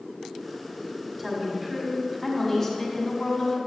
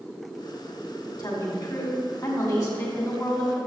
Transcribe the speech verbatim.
To improve and unleash in the world of